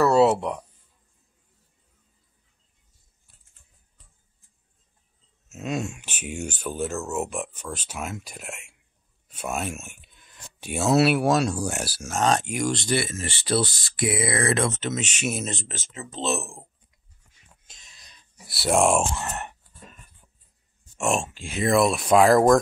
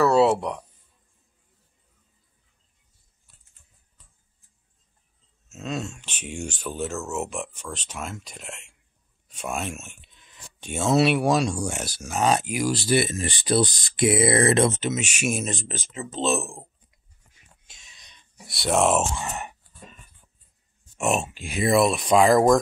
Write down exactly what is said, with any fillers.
robot. Mm, she used the litter robot first time today. Finally. The only one who has not used it and is still scared of the machine is Mister Blue. So, oh, you hear all the fireworks?